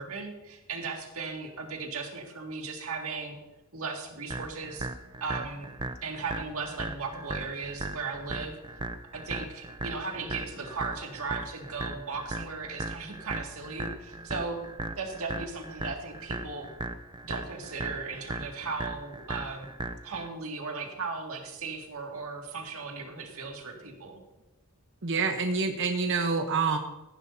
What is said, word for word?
urban, and that's been a big adjustment for me, just having less resources um, and having less like walkable areas where I live. I think you know having to get into the car to drive to go walk somewhere is kind of, kind of silly. So that's definitely something that I think people don't consider in terms of how um, homely or like how like safe or, or functional a neighborhood feels for people. Yeah, and you and you know, um,